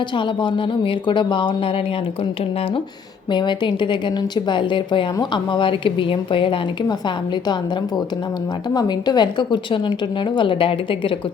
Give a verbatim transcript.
చాలా బాగున్నాను, మీరు కూడా బాగున్నారని అనుకుంటున్నాను. మేమైతే ఇంటి దగ్గర నుంచి బయలుదేరిపోయాము అమ్మవారికి బియ్యం పోయడానికి. మా ఫ్యామిలీతో అందరం పోతున్నాం అనమాట. మా మింటూ వెనక కూర్చొని ఉంటున్నాడు, వాళ్ళ డాడీ దగ్గర కూర్చొని